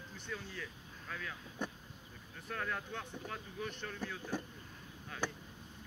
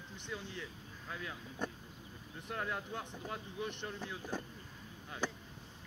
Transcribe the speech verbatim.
Poussez, on y est. Très bien. Le sol aléatoire, c'est droite ou gauche sur le mi-hauteur. Allez.